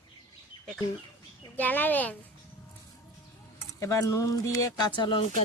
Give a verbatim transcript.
জানাবেন। এবার নুন দিয়ে কাঁচা লঙ্কা